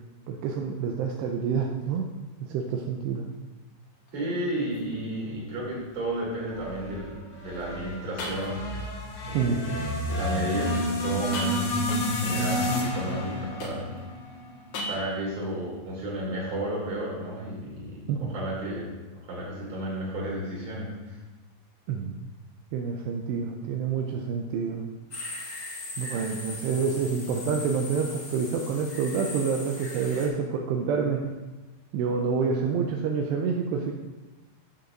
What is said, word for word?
porque eso les da estabilidad, ¿no? En cierto sentido. Sí, y creo que todo depende también de, de la administración, mm. de la medida que se toma, de la económica para, para que eso funcione mejor o peor, ¿no? Y, y ojalá, que, ojalá que se tomen mejores decisiones. Tiene sentido, tiene mucho sentido. Bueno, es, es importante mantenerse actualizados con estos datos, la verdad que se agradece por contarme. Yo no voy hace muchos años a México, así